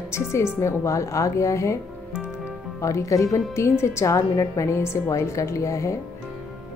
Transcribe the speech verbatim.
अच्छे से इसमें उबाल आ गया है और ये करीबन तीन से चार मिनट मैंने इसे बॉईल कर लिया है।